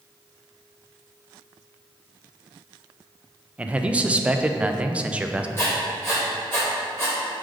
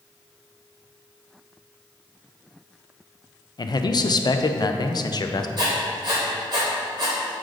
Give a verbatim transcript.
And have you suspected nothing since your best...